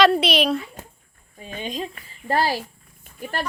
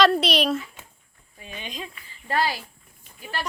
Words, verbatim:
Landing. Eh, day. Itag